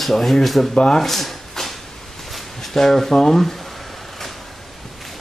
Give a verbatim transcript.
So here's the box, styrofoam.